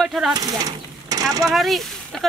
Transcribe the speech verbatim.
बैठ रहती है आ बहरी